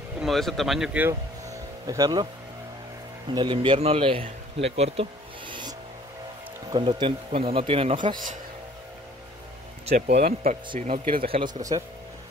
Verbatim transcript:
Como de ese tamaño quiero dejarlo. En el invierno le, le corto. Cuando, ten, cuando no tienen hojas, se podan, para, si no quieres dejarlos crecer.